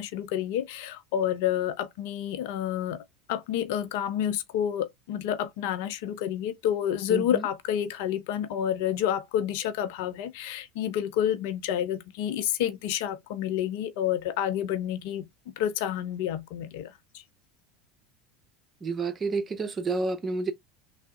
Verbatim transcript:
शुरू करिए और अपनी अ, अपने अ, काम में उसको मतलब अपनाना शुरू करिए, तो हुँ, ज़रूर हुँ। आपका ये खालीपन और जो आपको दिशा का अभाव है, ये बिल्कुल मिट जाएगा क्योंकि इससे एक दिशा आपको मिलेगी और आगे बढ़ने की प्रोत्साहन भी आपको मिलेगा। जी। जी, वाक़ई देखिए जो सुझाव आपने मुझे